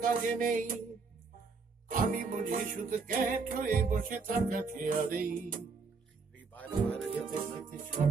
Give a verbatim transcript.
কাজে নেই, আমি বুঝি শুধু ক্যাট হয়ে বসে থাকা চেয়ারেই।